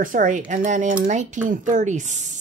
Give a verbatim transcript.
sorry, and then in nineteen thirty-six,